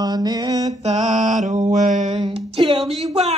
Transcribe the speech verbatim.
it that way. Tell me why.